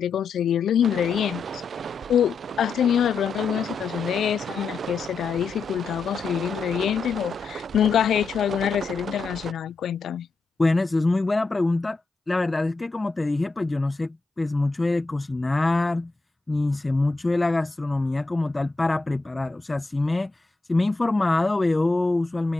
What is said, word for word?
de conseguir los ingredientes. ¿Tú has tenido de pronto alguna situación de esas en las que se te ha dificultado conseguir ingredientes o nunca has hecho alguna receta internacional? Cuéntame. Bueno, eso es muy buena pregunta. La verdad es que como te dije, pues yo no sé pues mucho de cocinar, ni sé mucho de la gastronomía como tal para preparar. O sea, sí me, sí me he informado, veo usualmente